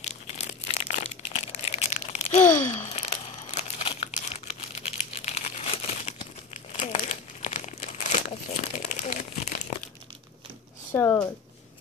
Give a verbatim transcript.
So